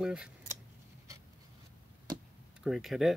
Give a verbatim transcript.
Greg Cadet.